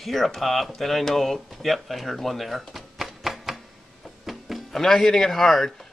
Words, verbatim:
hear a pop, then I know, yep, I heard one there. I'm not hitting it hard,